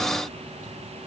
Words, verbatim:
(no speech)